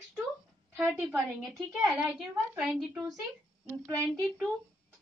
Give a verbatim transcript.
Six to thirty पढ़ेंगे, ठीक है। Right in one twenty two six twenty two